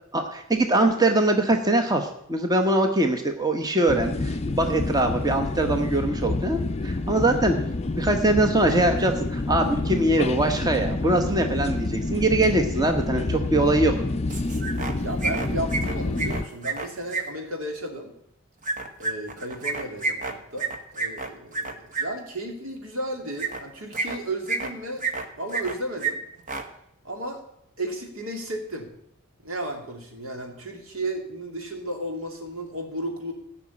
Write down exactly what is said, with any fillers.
A- E git Amsterdam'da birkaç sene kal. Mesela ben buna okeyim, işte o işi öğren. Bak etrafa, bir Amsterdam'ı görmüş ol. Ha? Ama zaten birkaç seneden sonra şey yapacaksın. Abi kim yeri bu başka ya. Burası ne falan diyeceksin. Geri geleceksin zaten. Hani çok bir olayı yok. Ya ben yansıtmadım, biliyor musun? Ben bir sene Amerika'da yaşadım. Ee, Kaliforniya'da yaşadım hatta. Ee, yani keyifli, güzeldi. Yani Türkiye'yi özledim mi? Vallahi özlemedim. Ama eksikliğini hissettim. Ne yalan konuşayım, yani hani Türkiye'nin dışında olmasının o burukluk